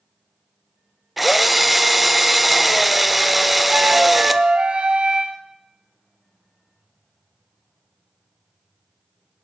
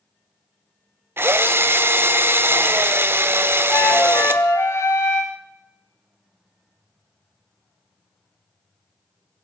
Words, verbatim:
(no speech)